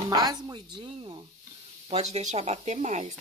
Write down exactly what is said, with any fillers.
Mais moidinho, pode deixar bater mais.